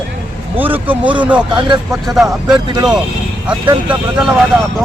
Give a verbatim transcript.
ಮೂರಕ್ಕೂ ಮೂರು ಕಾಂಗ್ರೆಸ್ ಪಕ್ಷದ ಅಭ್ಯರ್ಥಿಗಳು ಅತ್ಯಂತ ಪ್ರಬಲವಾದ